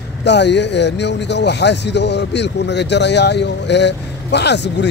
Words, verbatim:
dahay niyo ninka waxa sidoo biilku naga jarayaayo ee waxaas guri